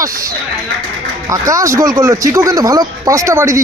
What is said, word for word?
আকাশ গোল করলো, চিকু কিন্তু ভালো পাঁচটা বাড়ি